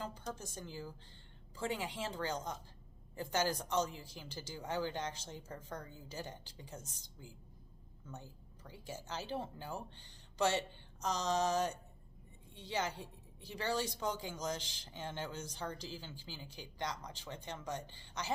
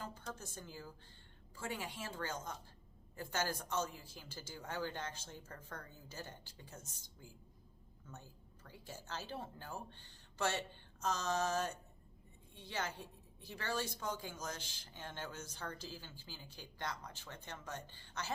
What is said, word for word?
no purpose in you putting a handrail up if that is all you came to do. I would actually prefer you didn't, because we might break it. I don't know. But, uh, yeah, he, he barely spoke English, and it was hard to even communicate that much with him. But I had